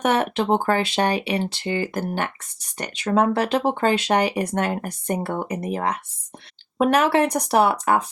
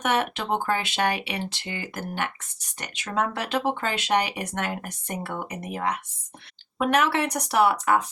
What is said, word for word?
double crochet into the next stitch. Remember, double crochet is known as single in the U S. We're now going to start our